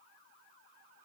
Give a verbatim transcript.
(no speech)